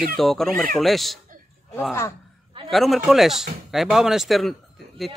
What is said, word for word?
dito karong Miyerkules. Ah, karong Miyerkules kay bawo man Esther dito